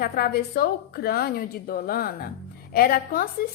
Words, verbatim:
que atravessou o crânio de Dolana era consistente